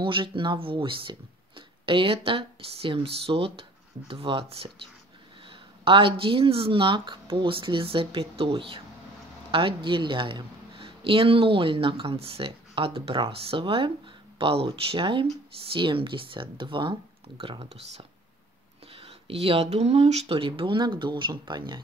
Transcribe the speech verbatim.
умножить на восемь. Это семьсот двадцать. Один знак после запятой отделяем. И ноль на конце отбрасываем. Получаем семьдесят два градуса. Я думаю, что ребенок должен понять.